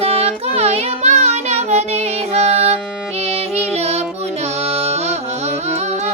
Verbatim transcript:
काय मानव देह येईल पुन्हा